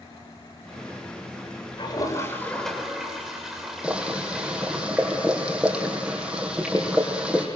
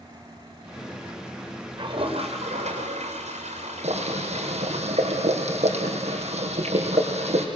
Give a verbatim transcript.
(no speech)